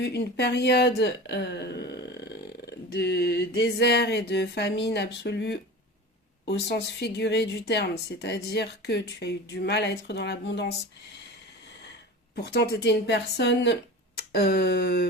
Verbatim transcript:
Une période euh, de désert et de famine absolue au sens figuré du terme, c'est-à-dire que tu as eu du mal à être dans l'abondance. Pourtant, tu étais une personne euh,